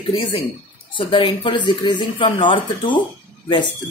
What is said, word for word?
decreasing. So the rainfall is decreasing from north to west.